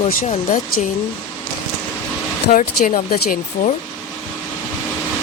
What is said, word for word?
portion on the chain, third chain of the chain four.